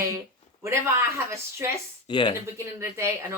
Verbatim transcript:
Whenever I have a stress yeah. in the beginning of the day and